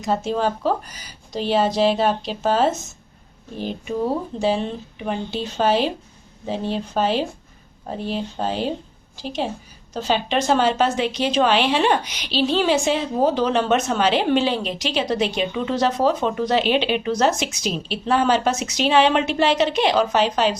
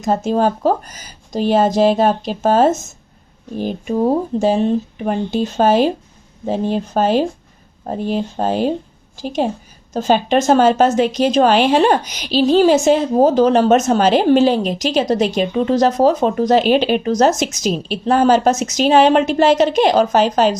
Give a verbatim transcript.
दिखाती हूँ आपको। तो ये आ जाएगा आपके पास ये to, then twenty five, then ये फाइव और ये फाइव, ठीक है। तो फैक्टर्स हमारे पास देखिए जो आए हैं ना, इन्हीं में से वो दो नंबर्स हमारे मिलेंगे, ठीक है। तो देखिए टू टू ज़ा फोर, फोर टू ज़ा एट, एट टू ज़ा सिक्सटीन, इतना हमारे पास सिक्सटीन आया मल्टीप्लाई करके, और फाइव फाइव